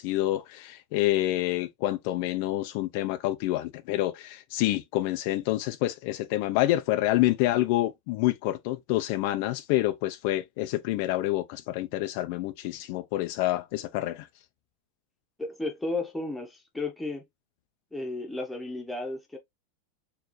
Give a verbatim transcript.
sido eh, cuanto menos un tema cautivante. Pero sí, comencé entonces pues ese tema en Bayer. Fue realmente algo muy corto, dos semanas, pero pues fue ese primer abrebocas para interesarme muchísimo por esa, esa carrera. De, de todas formas, creo que eh, las habilidades que